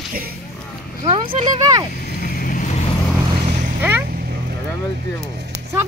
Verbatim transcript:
Vamos a levar. Hein? Vamos a levar.